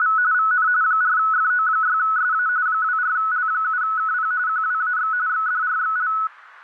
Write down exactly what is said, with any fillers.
(no speech)